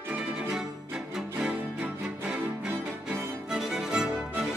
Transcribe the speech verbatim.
(no speech)